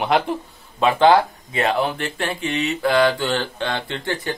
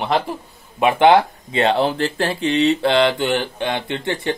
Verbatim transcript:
महत्व बढ़ता गया। और देखते हैं कि तृतीय क्षेत्र